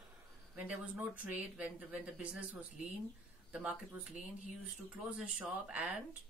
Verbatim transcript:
when there was no trade, when the, when the business was lean, the market was lean, he used to close his shop and